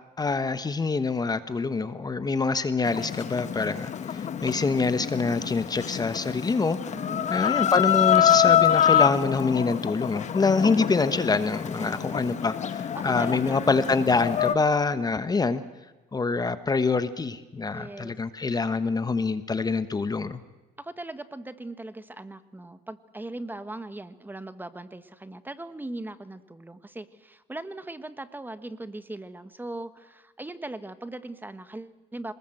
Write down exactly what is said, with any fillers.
ah, hihingi ng mga tulong 'no or may mga senyales ka ba parang, may senyales ka na chine-check sa sarili mo, na ayun paano mo nasasabi na kailangan mo na humingi ng tulong 'no, ng hindi pinansiyal, ah, ng mga kung ano pa. Ah, may mga palatandaan ka ba na ayan or, ah, priority na Yes. talagang kailangan mo ng humingi talaga ng tulong 'no? Ako talaga pagdating talaga sa anak 'no, 'pag ay halimbawa nga 'yan, walang magbabantay sa kanya, talagang humihingi na ako ng tulong kasi wala naman ako ibang tatawagin kundi sila lang. So, ayun talaga pagdating sa anak halimbawa